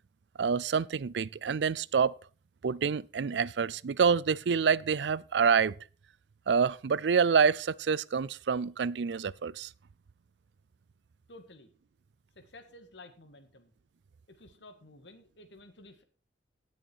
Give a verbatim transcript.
uh, something big and then stop putting in efforts because they feel like they have arrived. Uh, but real life success comes from continuous efforts. Totally. Success is like momentum. If you stop moving, it eventually